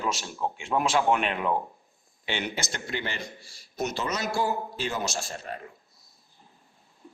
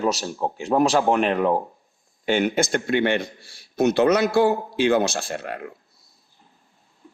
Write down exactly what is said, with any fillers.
los encoques. Vamos a ponerlo en este primer punto blanco y vamos a cerrarlo.